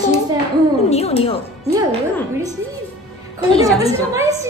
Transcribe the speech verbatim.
新鮮。うん、似合う似合う似合う。嬉しい。これで私も毎週